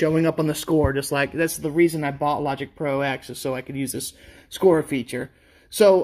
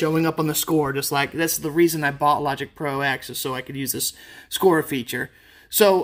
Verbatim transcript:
showing up on the score, just like, that's the reason I bought Logic Pro X, is so I could use this score feature. So